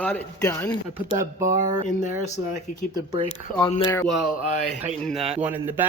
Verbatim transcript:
got it done. I put that bar in there so that I could keep the brake on there while I tighten that one in the back.